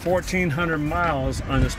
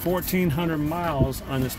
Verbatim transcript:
fourteen hundred miles on this